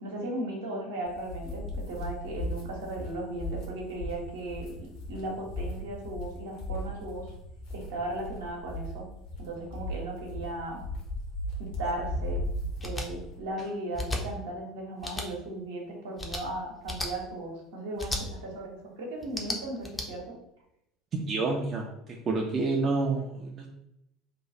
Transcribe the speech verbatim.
no sé si es un mito o es real realmente, el tema de que él nunca se arregló los dientes porque creía que la potencia de su voz y la forma de su voz estaba relacionada con eso. Entonces como que él no quería quitarse eh, la habilidad de cantar, entonces jamás arregló sus dientes por miedo a cambiar su voz. No sé si vos pensaste sobre eso. Creo que es un mito, no sé si es cierto. Yo, mira, te juro que no,